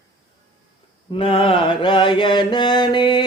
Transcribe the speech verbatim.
நாராயணனே